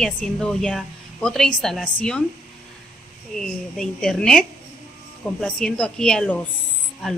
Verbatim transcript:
haciendo ya otra instalación eh, de internet, complaciendo aquí a los